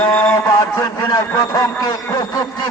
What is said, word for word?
আর্জেন্টিনার প্রথম কিক প্রস্তুতি